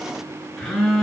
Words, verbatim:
(no speech)